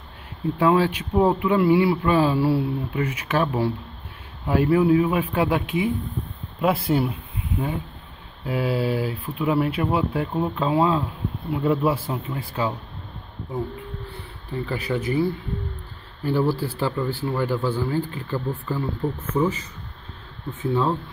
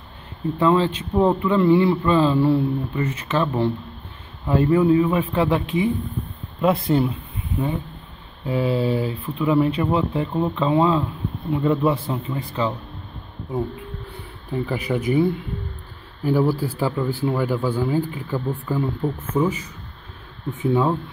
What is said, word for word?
Então é tipo a altura mínima para não, não prejudicar a bomba. Aí meu nível vai ficar daqui para cima, né? É, futuramente eu vou até colocar uma, uma graduação aqui, uma escala. Pronto, tá encaixadinho. Ainda vou testar para ver se não vai dar vazamento, porque ele acabou ficando um pouco frouxo no final.